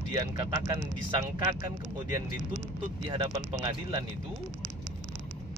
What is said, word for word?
kemudian katakan disangkakan, kemudian dituntut di hadapan pengadilan itu